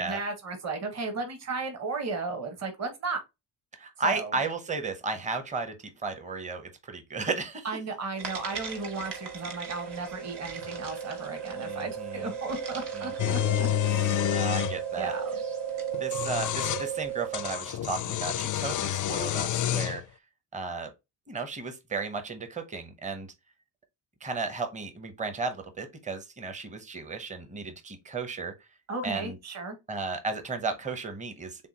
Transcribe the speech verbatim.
That's where it's like, "Okay, let me try an Oreo." It's like, "Let's not." I So I will say this, I have tried a deep fried Oreo, it's pretty good. I kn I know, I don't even want to 'cause I'm like, "I'll never eat anything else ever again if I Mhm. do." Mhm. I get that. Yeah. This, uh, this this same girlfriend that I was just talking about, she totally spoiled us where, uh, you know, she was very much into cooking and kinda helped me me branch out a little bit because, you know, she was Jewish and needed to keep kosher, Okay, and, sure. uh, as it turns out, kosher meat is